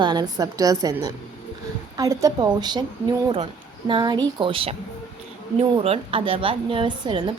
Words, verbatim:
ആണ് റിസപ്റ്റേഴ്സ് എന്ന്. അടുത്ത പോർഷൻ ന്യൂറോൺ, നാഡീകോശം. ന്യൂറോൺ അഥവാ നെർവ്സ് എന്ന്